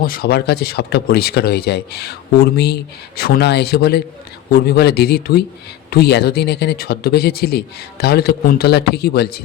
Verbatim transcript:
ও সবার কাছে সবটা পরিষ্কার হয়ে যায়। উর্মি সোনা এসে বলে, উর্মি বলে, দিদি তুই তুই এতদিন এখানে ছদ্মবেশে ছিলি? তাহলে তো কুন্তলা ঠিকই বলছিল।